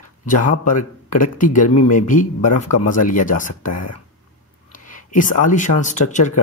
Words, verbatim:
जहां पर कड़कती गर्मी में भी बर्फ का मजा लिया जा सकता है। इस आलीशान स्ट्रक्चर का